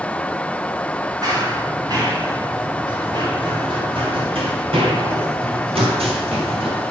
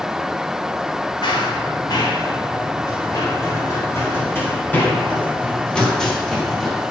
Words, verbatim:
(no speech)